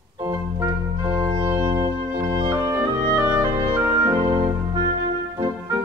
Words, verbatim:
(no speech)